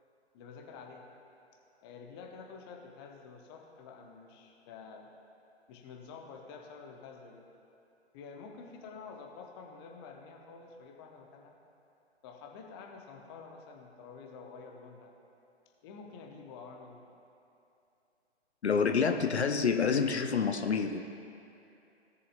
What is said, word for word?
اللي باذاكر عليه. آه، رجليها كده كل شويه بتتهز، والصفق بقى مش آه، مش متظبط كده بسبب الهزه دي. في ممكن في طريقه اظبطها من غير ما ارميها خالص واجيب واحده مكانها؟ لو حبيت اعمل صنفره مثلا للترابيزه واغير لونها، ايه ممكن اجيبه او اعمل ايه؟ لو رجلها بتتهز يبقى لازم تشوف المسامير،